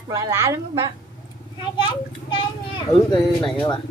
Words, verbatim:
Lạ lạ lắm các bạn. Hai cái cây nha. Ừ, cái này các bạn.